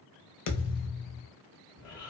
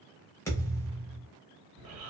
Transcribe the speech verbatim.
(no speech)